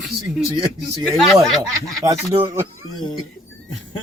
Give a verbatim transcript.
she, she, she ain't one. Huh? How'd you do it? Yeah.